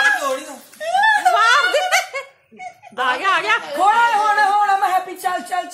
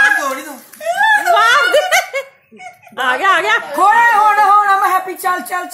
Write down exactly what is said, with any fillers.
आ गया आ गया। होना होना होना मैं हैप्पी चल चल